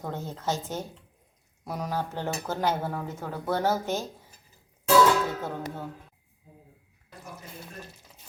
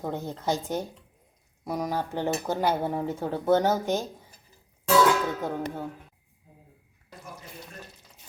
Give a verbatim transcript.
थोडं हे खायचं आहे म्हणून आपलं लवकर नाही बनवली, थोडं बनवते भाकरी करून घेऊन.